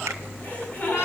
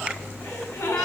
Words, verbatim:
(no speech)